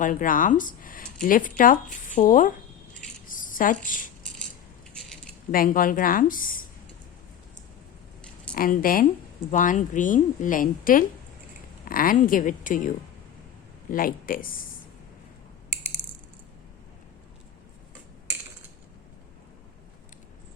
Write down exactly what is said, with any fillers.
per grams. Lift up four such Bengal grams, and then one green lentil and give it to you like this.